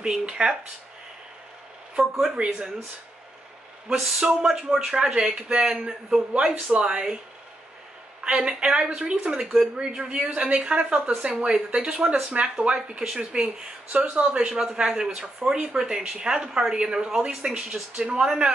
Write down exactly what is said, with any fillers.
being kept for good reasons was so much more tragic than the wife's lie. And, and I was reading some of the Goodreads reviews, and they kind of felt the same way, that they just wanted to smack the wife because she was being so selfish about the fact that it was her fortieth birthday and she had the party and there was all these things she just didn't want to know.